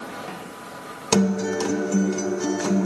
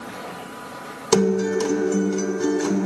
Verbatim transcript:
(no speech)